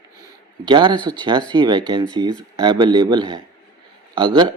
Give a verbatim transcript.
ग्यारह सौ छियासी वैकेंसीज अवेलेबल है। अगर